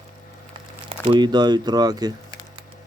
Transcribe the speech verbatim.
поїдають раки.